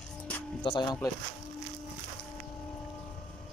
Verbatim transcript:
Minta saya ng plate.